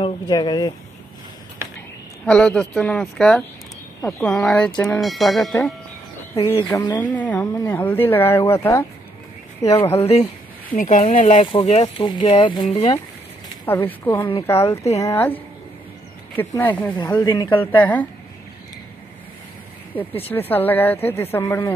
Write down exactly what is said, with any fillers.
रुक जाएगा ये। हेलो दोस्तों, नमस्कार। आपको हमारे चैनल में स्वागत है। देखिए ये गमले में हमने हल्दी लगाया हुआ था, ये अब हल्दी निकालने लायक हो गया, सूख गया है डंडियाँ। अब इसको हम निकालते हैं आज, कितना इसमें से हल्दी निकलता है। ये पिछले साल लगाए थे दिसंबर में।